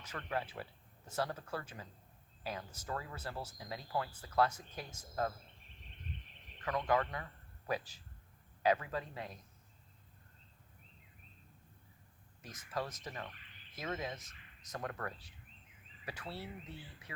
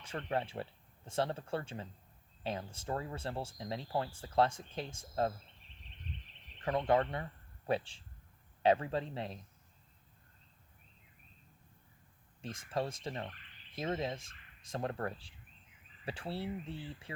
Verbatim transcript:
Oxford graduate, the son of a clergyman, and the story resembles in many points the classic case of Colonel Gardner, which everybody may be supposed to know. Here it is, somewhat abridged. Between the